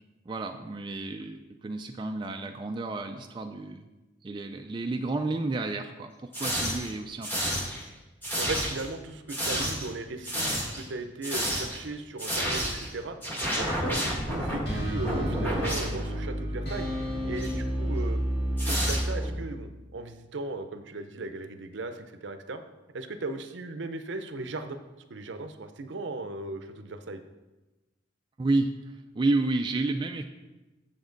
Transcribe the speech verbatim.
Voilà, mais je connaissais quand même la la grandeur, heu, l'histoire du et les les les grandes lignes derrière quoi. Pourquoi ce lieu est aussi important. En fait, finalement, tout ce que tu as vu dans les récits, tout ce que tu as été, heu, chercher sur internet et cetera, tu as vécu, heu, finalement dans ce château de Versailles et du coup, heu, au-delà de ça, est-ce que, bon, en visitant, heu, comme tu l'as dit, la galerie des glaces et cetera et cetera, est-ce que tu as aussi eu le même effet sur les jardins? Parce que les jardins sont assez grands, hein, au château de Versailles. Oui, oui, oui, oui, j'ai eu le même eff